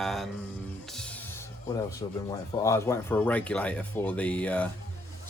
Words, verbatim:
And what else have I been waiting for? Oh, I was waiting for a regulator for the uh,